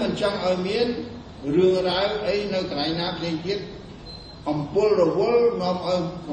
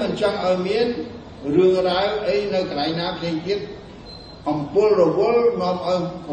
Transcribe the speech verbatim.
chẳng ở miền rừng rái ấy nơi cái này nát lên chiếc hầm pol rồi pol nom ở